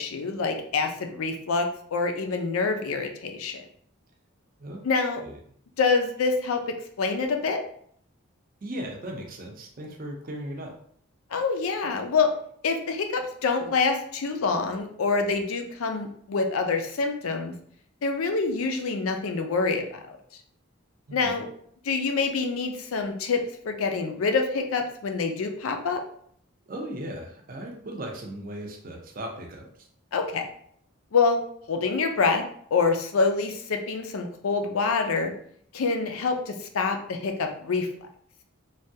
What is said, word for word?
issue like acid reflux or even nerve irritation. Now, Okay. does this help explain it a bit? Yeah, that makes sense. Thanks for clearing it up. Oh, yeah. Well, if the hiccups don't last too long or they do come with other symptoms, they're really usually nothing to worry about. Now, Hmm. do you maybe need some tips for getting rid of hiccups when they do pop up? Oh, yeah. I would like some ways to stop hiccups. Okay. Well, holding your breath or slowly sipping some cold water can help to stop the hiccup reflex.